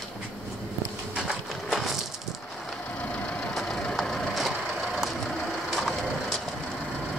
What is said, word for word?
(no speech)